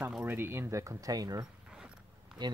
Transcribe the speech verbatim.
some already in the container.